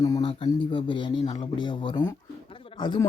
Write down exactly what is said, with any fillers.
நம்மனா கண்டிப்பாக பிரியாணி நல்லபடியாக வரும். அது